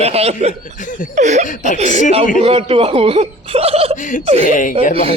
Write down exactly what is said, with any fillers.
Aku gak tuh aku. Ceng, emang